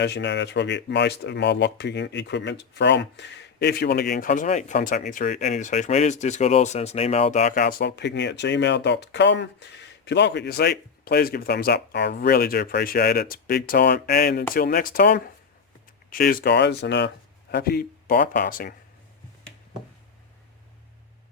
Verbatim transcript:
As you know, that's where I get most of my lockpicking equipment from. If you want to get in contact with me, contact me through any of the social medias, Discord, or send us an email, dark arts lockpicking at gmail dot com. If you like what you see, please give a thumbs up. I really do appreciate it. It's big time. And until next time, cheers, guys, and uh, happy bypassing.